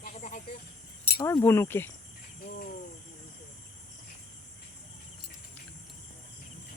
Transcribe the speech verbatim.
আমার বনুকে।